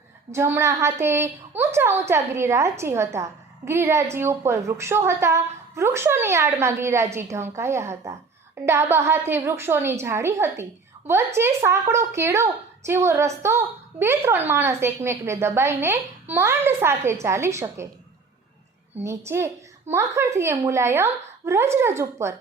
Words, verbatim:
જમણા હાથે ઊંચા ઊંચા ગિરિરાજજી હતા. ગિરિરાજજી ઉપર વૃક્ષો હતા. વૃક્ષોની આડમાં ગિરિરાજજી ઢંકાયા હતા. ડાબા હાથે વૃક્ષોની ઝાડી હતી. વચ્ચે સાંકડો કેળો જેવો રસ્તો, બે ત્રણ માણસ એકમેકને દબાઈને માંડ સાથે ચાલી શકે. નીચે માખણથી એ મુલાયમ વ્રજરજ ઉપર